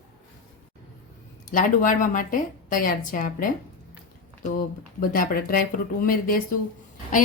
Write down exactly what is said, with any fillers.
લાડુ વાળવા માટે તૈયાર છે આપણે. તો બધા આપણે ડ્રાયફ્રૂટ ઉમેરી દઈશું.